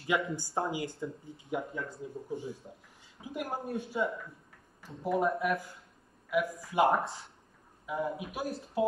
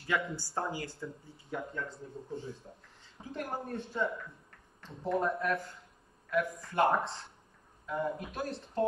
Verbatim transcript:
w jakim stanie jest ten plik, jak, jak z niego korzystać. Tutaj mamy jeszcze pole f, f flux i to jest pole